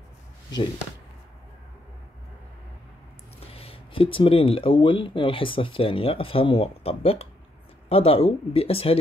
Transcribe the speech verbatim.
جيد. في التمرين الأول من الحصة الثانية أفهم وأطبق، أضع بأسهل